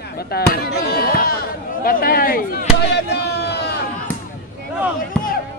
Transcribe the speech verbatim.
Patay. Patay.